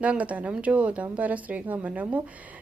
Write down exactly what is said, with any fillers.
దొంగతనం, జూదం, పరస్త్రీ గమనము,